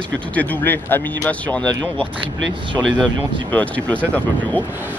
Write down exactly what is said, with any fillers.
Parce que tout est doublé à minima sur un avion, voire triplé sur les avions type triple sept, un peu plus gros.